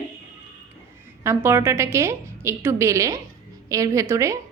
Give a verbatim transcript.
আমি পরোটাটাকে একটু বেলে এর ভেতরে